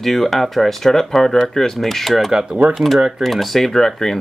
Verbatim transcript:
do after I start up PowerDirector is make sure I got the working directory and the save directory in